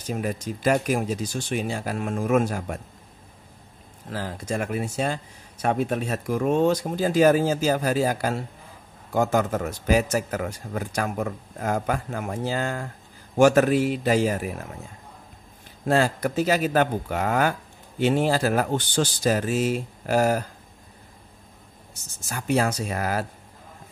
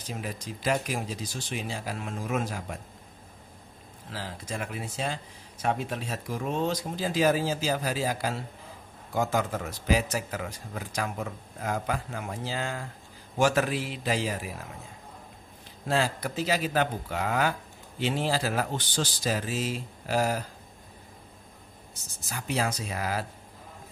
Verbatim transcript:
dari daging menjadi susu ini akan menurun, sahabat. Nah, gejala klinisnya sapi terlihat kurus, kemudian diarinya tiap hari akan kotor terus, becek terus, bercampur apa namanya watery diarrhea namanya. Nah, ketika kita buka, ini adalah usus dari eh, sapi yang sehat.